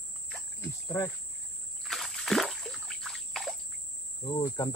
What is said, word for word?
Strike. Tuh ikan